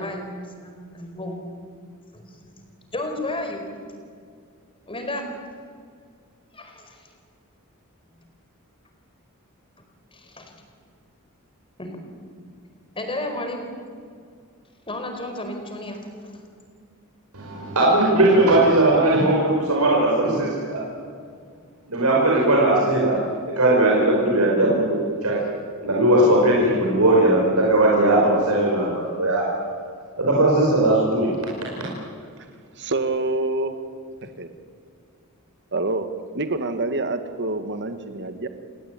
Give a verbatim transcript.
Right. Boom. Jones, where are you? Amanda? Endelea mwalimu. Naona Jones amenichunia. Hapo mbele bali za wale wako kusomana na sisi. Nimeamka nilikuwa na hasira, nikawa nimeanza kutumia jambo chake. Na ndio waswapeni kuliboria nataka waje hapa sasa na mambo yao. Nataka sasa na asubuhi. So hello, niko naangalia article Mwananchi ni ajabu.